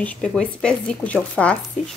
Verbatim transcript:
A gente pegou esse pezico de alface.